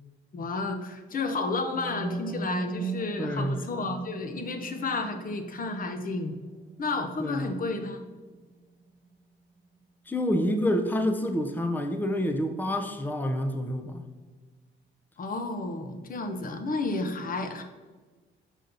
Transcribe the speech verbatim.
哇，就是好浪漫啊，听起来就是还不对错，就是一边吃饭还可以看海景，那会不会很对，贵呢？就一个，它是自助餐嘛，一个人也就八十澳元左右吧。哦，这样子啊，那也还